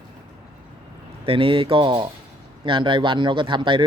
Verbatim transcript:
แต่นี้ก็งานรายวันเราก็ทำไป